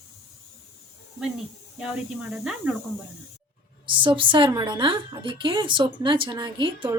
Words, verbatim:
ಬನ್ನಿ ಯಾವ ರೀತಿ ಮಾಡೋದನ್ನ ನೋಡ್ಕೊಂಡು ಬರೋಣ. ಸೊಪ್ಪು ಸಾರು ಮಾಡೋಣ. ಅದಕ್ಕೆ ಸೊಪ್ಪನ್ನ ಚೆನ್ನಾಗಿ ತೊಳೆದು